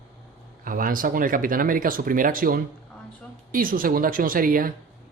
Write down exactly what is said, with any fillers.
Avanza con el Capitán América su primera acción. Avanzó. Y su segunda acción sería